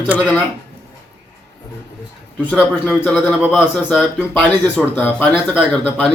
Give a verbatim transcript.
विचारला त्यांना दुसरा प्रश्न विचारला त्यांना, बाबा असं साहेब तुम्ही पाणी जे सोडता पाण्याचं काय करता, पाणी